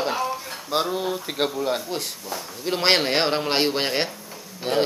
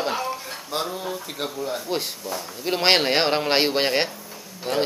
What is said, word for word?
Baru tiga bulan. Wih, bang. Tapi lumayan lah ya, orang Melayu banyak ya. Baru